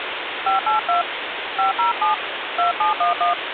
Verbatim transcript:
(no speech)